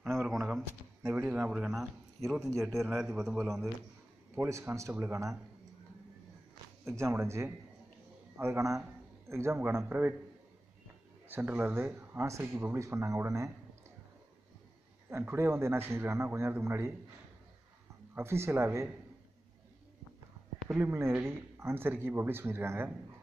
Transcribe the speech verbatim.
அனைவருக்கும் வணக்கம். இந்த வீடியோவில் என்ன போட்டிருக்கேன்னா இருபத்தஞ்சி எட்டு ரெண்டாயிரத்தி பத்தொம்பதில் வந்து போலீஸ் கான்ஸ்டபிளுக்கான எக்ஸாம் முடிஞ்சு அதுக்கான எக்ஸாமுக்கான ப்ரைவேட் சென்டர்லேருந்து ஆன்சர் கீ பப்ளிஷ் பண்ணாங்க. உடனே டுடே வந்து என்ன செஞ்சுருக்காங்கன்னா கொஞ்ச நேரத்துக்கு முன்னாடி அஃபிஷியலாகவே ப்ரிலிமினரி ஆன்சர் கீ பப்ளிஷ் பண்ணியிருக்காங்க.